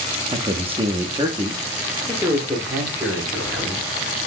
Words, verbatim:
I haven't seen any turkey. I think there was some pasture in here.